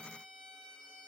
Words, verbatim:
(no speech)